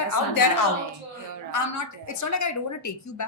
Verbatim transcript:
out there out. I'm not, it's not like I don't want to take you back.